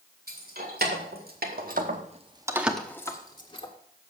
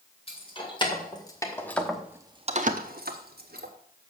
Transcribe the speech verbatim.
(no speech)